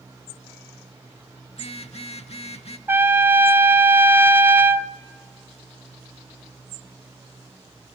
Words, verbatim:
(no speech)